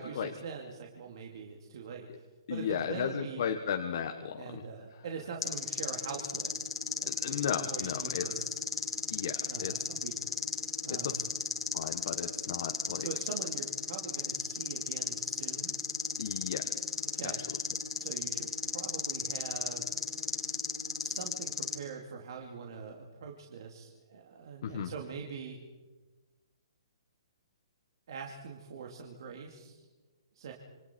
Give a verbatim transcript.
You like since then, it's like, well, maybe it's too late. But if it's Yeah, it been a hasn't week quite been that and, long. uh, and it's not someone you share a house with, N no, or you no, see for, it's yeah, uh, a it's week, it's a um fine, but it's not so like it's someone you're probably gonna see again soon. Yes, Okay, absolutely. so you should probably have something prepared for how you wanna approach this, uh, and and Mhm. so maybe asking for some grace, say